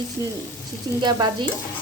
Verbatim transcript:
চিচিঙ্গা ভাজি